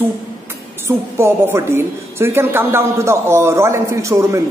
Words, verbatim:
superb of a deal. So you can come down to the uh, Royal Enfield showroom in